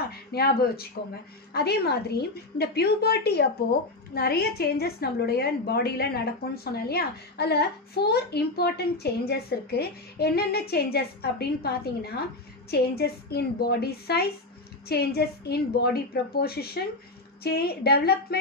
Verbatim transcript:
ஞாபகம் வச்சுக்கோங்க. அதே மாதிரி இந்த பியூபர்ட்டி அப்போ நிறைய சேஞ்சஸ் நம்மளுடைய பாடியில் நடக்கும்னு சொன்னேன் இல்லையா, அதில் ஃபோர் இம்பார்ட்டன்ட் சேஞ்சஸ் இருக்குது. என்னென்ன சேஞ்சஸ் அப்படின்னு பார்த்தீங்கன்னா, changes in body size, changes in body proposition, development